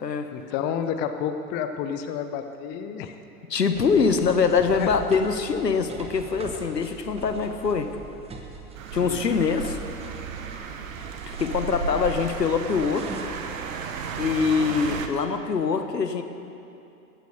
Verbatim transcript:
É. Então, daqui a pouco a polícia vai bater. Tipo isso, na verdade vai bater nos chineses, porque foi assim, deixa eu te contar como é que foi. Tinha uns chineses que contratavam a gente pelo Upwork, e lá no Upwork a gente